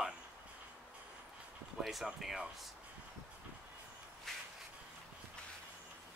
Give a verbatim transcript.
Play something else.